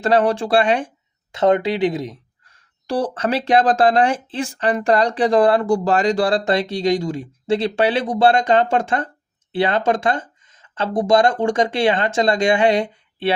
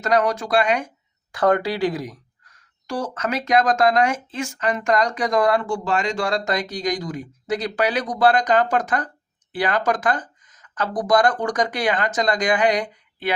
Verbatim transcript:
कितना हो चुका है, थर्टी डिग्री। तो हमें क्या बताना है, इस अंतराल के दौरान गुब्बारे द्वारा तय की गई दूरी। देखिए पहले गुब्बारा कहाँ पर था, यहाँ पर था, अब गुब्बारा उड़ करके यहाँ चला गया है,